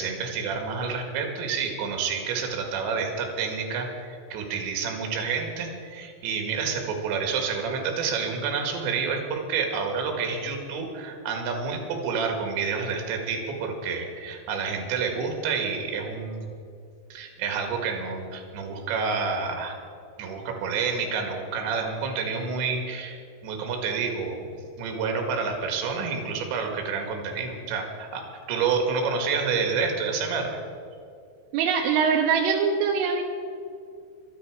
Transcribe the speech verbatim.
a investigar más al respecto y sí, conocí que se trataba de esta técnica que utiliza mucha gente y mira, se popularizó. Seguramente te salió un canal sugerido, es porque ahora lo que es YouTube anda muy popular con videos de este tipo porque a la gente le gusta y es, un, es algo que no, no busca, no busca polémica, no busca nada, es un contenido muy, muy, como te digo, muy bueno para las personas, incluso para los que crean contenido. O sea, ¿tú lo, tú lo conocías de, de esto, de A S M R? Mira, la verdad yo nunca había